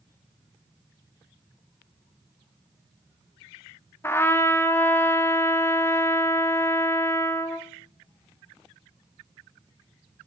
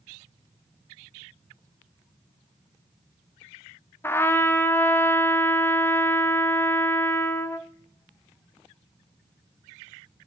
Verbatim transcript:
(no speech)